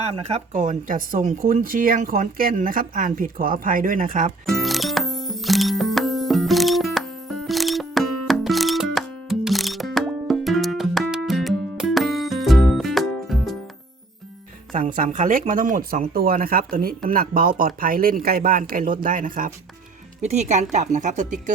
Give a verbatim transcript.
นะครับก่อนจัดส่งคุณเชียงขอนแก่นนะครับอ่านผิดขออภัยด้วยนะครับสั่งสามขาเล็กมาทั้งหมดสองตัวนะครับตัวนี้น้ำหนักเบาปลอดภัยเล่นใกล้บ้านใกล้รถได้นะครับวิธีการจับนะครับสติ๊กเกอร์